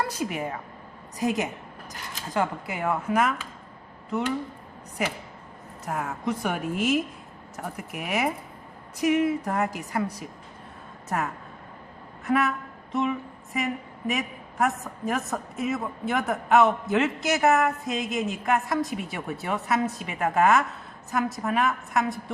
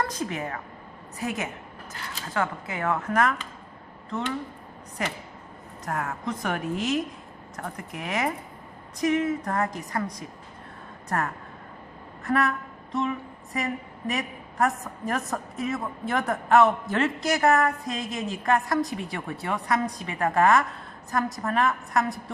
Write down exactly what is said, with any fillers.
삼십이에요. 세 개. 자, 가져와 볼게요. 하나, 둘, 셋. 자, 구설이. 자, 어떻게? 칠 더하기 삼십. 자, 하나, 둘, 셋, 넷, 다섯, 여섯, 일곱, 여덟, 아홉, 열 개가 세 개니까 삼십이죠. 그죠? 삼십에다가 삼십 하나, 삼십 둘,